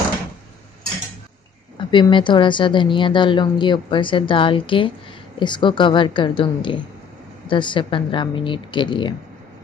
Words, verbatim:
अभी मैं थोड़ा सा धनिया डाल लूँगी ऊपर से, डाल के इसको कवर कर दूँगी दस से पंद्रह मिनट के लिए।